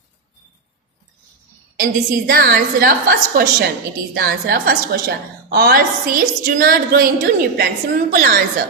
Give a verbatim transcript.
And this is the answer of first question. It is the answer of first question. All seeds do not grow into new plants. Simple answer.